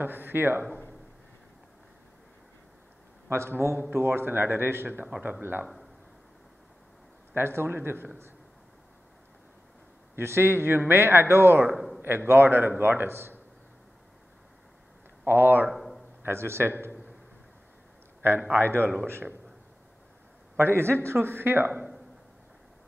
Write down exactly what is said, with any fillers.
fear must move towards an adoration out of love. That's the only difference. You see, you may adore a god or a goddess, or, as you said, an idol worship. But is it through fear?